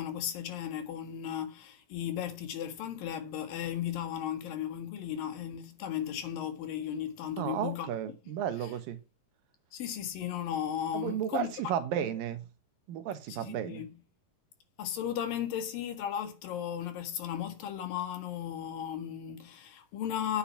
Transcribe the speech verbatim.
queste cene con i vertici del fan club e invitavano anche la mia coinquilina e nettamente ci andavo pure io ogni tanto, mi Ah, bucavo. ok, bello così. Sì, sì, sì, no, Ma poi no, bucarsi fa confermo. bene. Bucarsi fa bene. Sì, assolutamente sì, tra l'altro una persona molto alla mano, mh, una